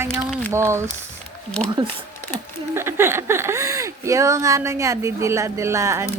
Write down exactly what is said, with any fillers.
Yung balls. Balls. Yung ano niya, didila-dilaan.